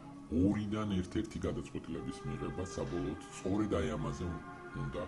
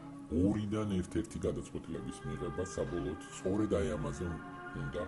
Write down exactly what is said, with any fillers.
ორიდან ერთ-ერთი გადაწყვეტილების მიღება საბოლოოდ სწორედ აი ამაზე უნდა